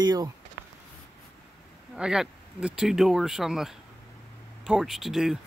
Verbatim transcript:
deal. I got the two doors on the porch to do.